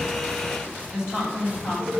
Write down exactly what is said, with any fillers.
Miz Thompson, Thompson.